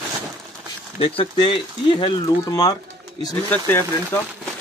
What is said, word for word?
देख सकते हैं ये है लूट मार, इसमें देख सकते हैं फ्रेंड्स आप